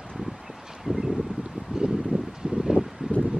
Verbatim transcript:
(no speech)